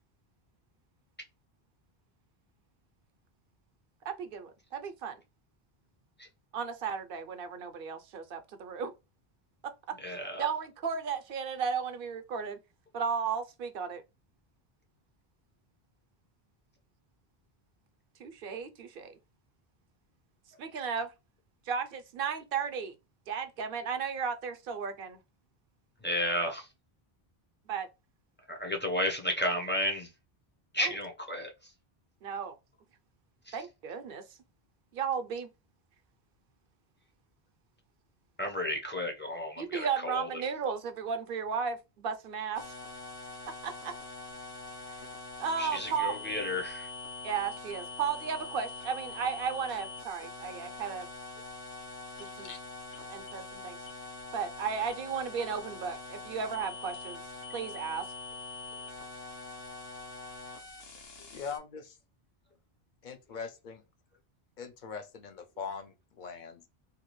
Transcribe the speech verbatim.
That'd be a good one. That'd be fun. On a Saturday, whenever nobody else shows up to the room. Yeah. Don't record that, Shannon. I don't want to be recorded, but I'll, I'll speak on it. Touche, touche. Speaking of, Josh, it's nine thirty. Dadgummit. I know you're out there still working. Yeah. But I got the wife in the combine. She oh. don't quit. No. Thank goodness. Y'all be... I'm ready to quit. Go home. You'd be on ramen noodles if it wasn't for your wife busting ass. oh, She's Paul. a go-getter. Yeah, she is. Paul, do you have a question? I mean, I, I want to... Sorry. I, I kind of did some interesting things. But I, I do want to be an open book. If you ever have questions, please ask. Yeah, I'm just interesting, interested in the farmlands.